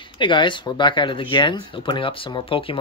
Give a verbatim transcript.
Hey guys, we're back at it again, opening up some more Pokemon